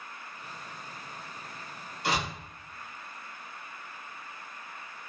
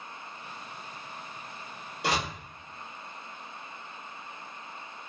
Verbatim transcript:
(no speech)